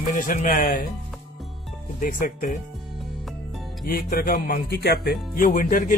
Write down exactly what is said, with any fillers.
Combination में आया है, आपको देख सकते हैं। ये एक तरह का मंकी कैप है, ये विंटर के